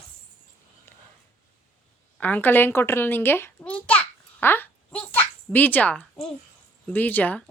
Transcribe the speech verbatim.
Uncle ಏನು ಕೊಟ್ರಲ್ಲ ನಿಂಗೆ? ಹಾಂ ಬೀಜ ಬೀಜ